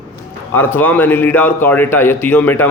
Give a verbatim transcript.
earthworm, Annelida और Chordata, ये तीनों मेटा